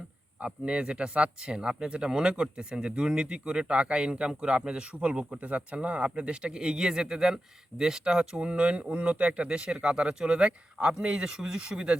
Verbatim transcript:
আপনি যেটা চাচ্ছেন, আপনি যেটা মনে করতেছেন যে দুর্নীতি করে টাকা ইনকাম করে আপনি যে সুফল ভোগ করতে চাচ্ছেন না, আপনি দেশটাকে এগিয়ে যেতে দেন, দেশটা হচ্ছে উন্নয়ন উন্নত একটা দেশের কাতারে চলে যাক। আপনি এই যে সুযোগ সুবিধা